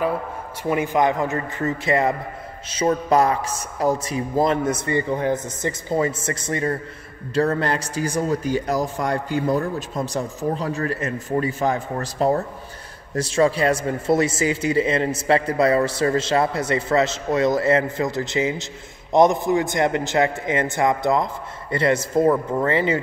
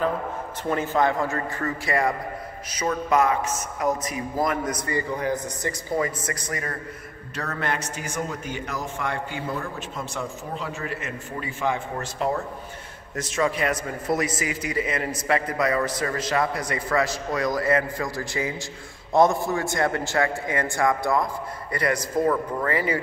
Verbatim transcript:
twenty-five hundred crew cab short box L T one. This vehicle has a six point six liter Duramax diesel with the L five P motor, which pumps out four hundred forty-five horsepower. This truck has been fully safetied and inspected by our service shop, has a fresh oil and filter change. All the fluids have been checked and topped off. It has four brand new